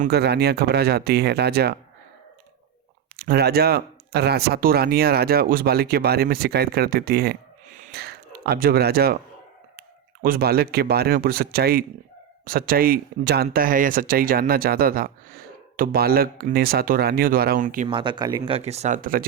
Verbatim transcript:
सुनकर रानियाँ घबरा जाती है। राजा राजा रा, सातों रानियाँ राजा उस बालक के बारे में शिकायत कर देती है। अब जब राजा उस बालक के बारे में पूरी सच्चाई सच्चाई जानता है या सच्चाई जानना चाहता था, तो बालक ने सातों रानियों द्वारा उनकी माता कालिंगा के साथ